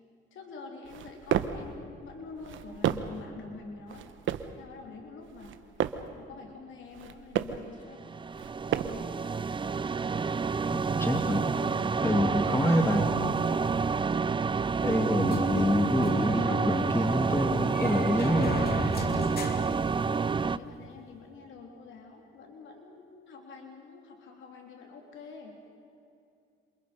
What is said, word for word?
Trước giờ thì em dạy con em vẫn luôn luôn kiểu là các bạn đồng hành với nó. Nhưng mà bắt đầu đến một lúc mà có phải không nghe em nữa. Chết rồi. Đừng khó các bạn. Đây rồi mình ví dụ như học bạn kia không có cái lợi nhắn nào. Em thì vẫn nghe lời cô giáo, vẫn vẫn học hành, học học học hành thì vẫn ok.